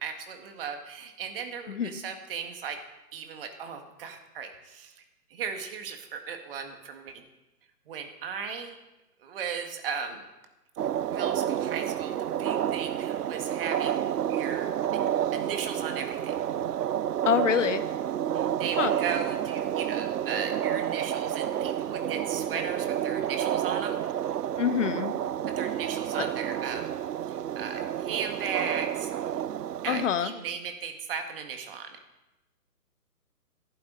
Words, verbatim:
absolutely love. And then there were Mhm. some things like even with oh god, alright. Here's here's a for uh, one for me. When I was, um, middle school, high school, the big thing was having your in initials on everything. Oh, really? They would Huh. go do, you know, uh, your initials, and people would get sweaters with their initials on 'em Mhm. with their initials on their, um, uh, handbags, uh, Uh-huh. you name it, they'd slap an initial on it.